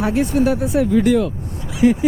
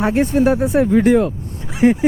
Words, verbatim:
Huggies পিন্ধাতেছে video